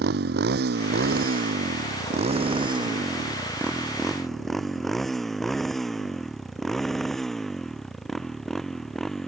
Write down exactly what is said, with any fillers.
(no speech)